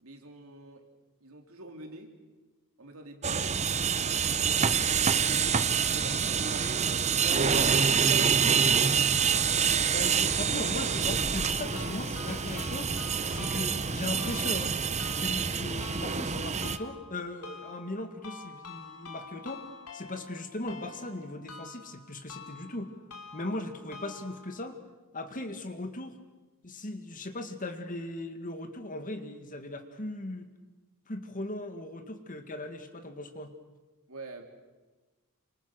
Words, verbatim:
Mais ils ont, ils ont toujours mené en mettant des... J'ai l'impression euh, un Milan plutôt s'il marquait autant, c'est parce que justement le Barça au niveau défensif c'est plus ce que c'était du tout. Même moi je les trouvais pas si ouf que ça. Après son retour, si, je sais pas si tu as vu les, le retour, en vrai ils avaient l'air plus, plus prenants au retour que, qu'à l'aller, je sais pas, t'en penses quoi? Ouais.